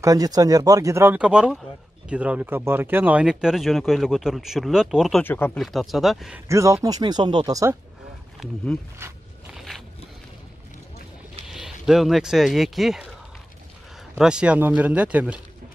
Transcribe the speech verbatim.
Кондиционер бар, гидравлика барбы? Гидравлика бар екен, айнектері жөнөкөйлө көтөрүлүп түшүрүлөт. Орточо комплектацияда жүз алтымыш миң сомдо атаса. Дэу Нексия эки Россия номеринде темир.